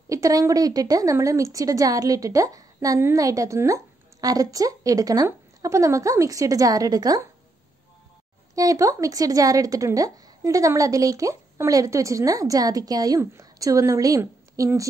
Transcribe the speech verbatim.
ഇത്രയും കൂടി ഇട്ടിട്ട് നമ്മൾ മിക്സിയുടെ ജാറിലിട്ടിട്ട് നന്നായിട്ട് അതൊന്ന് അരച്ച് എടുക്കണം. അപ്പോൾ നമുക്ക് മിക്സിയുടെ ജാർ എടുക്കാം. ഞാനിപ്പോൾ മിക്സിയുടെ ജാർ എടുത്തിട്ടുണ്ട്. എന്നിട്ട് നമ്മൾ അതിലേക്ക് നമ്മൾ എടുത്തു വെച്ചിരുന്ന ജാതിക്കായും ചുവന്നുള്ളിയും ഇഞ്ചി